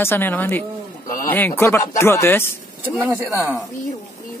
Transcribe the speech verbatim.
Rasane Mandi. Nyenggol pedhot, Des. Seneng sik ta.